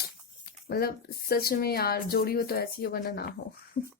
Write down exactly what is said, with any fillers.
मतलब सच में यार जोड़ी हो तो ऐसी हो वरना ना हो।